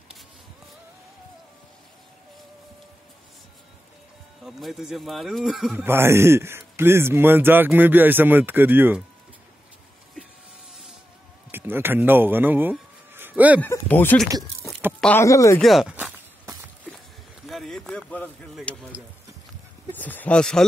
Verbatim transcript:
अब मैं तुझे मारूं? भाई प्लीज मजाक में भी ऐसा मत करियो। कितना ठंडा होगा ना वो। ए भोसड़ी के पागल है क्या यार? ये तो बर्फ खेलने का मजा।